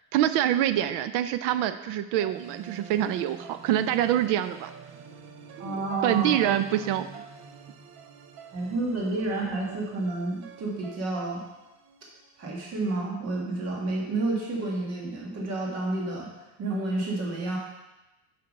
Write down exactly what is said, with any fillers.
他们虽然是瑞典人，但是他们就是对我们就是非常的友好，可能大家都是这样的吧。哦、本地人不行。哎，他们本地人还是可能就比较排斥吗？我也不知道，没没有去过你那边，不知道当地的人文是怎么样。